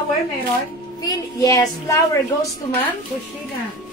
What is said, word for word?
Flower meron? Yes, flower goes to Ma'am Kushina.